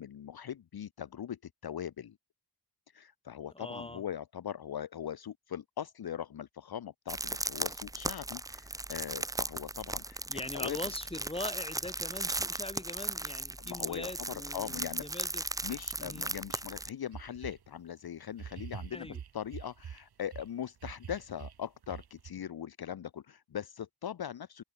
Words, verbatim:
من مُحبّي تجربة التوابل، فهو طبعًا هو آه. يعتبر هو هو سوق في الأصل رغم الفخامة بتاعته، بس هو سوق شعبي آآ، فهو طبعًا يعني مع التوابل الوصف الرائع ده كمان سوق شعبي كمان، يعني فيه ما هو مولات يعتبر آه، يعني والجمال ده مش م إمم. هي مش مولات، هي محلات عاملة زي خان خليلي عندنا بس أيوه. بطريقة آآ، مستحدثة أكتر كتير والكلام ده كلّه، بس الطابع نفسه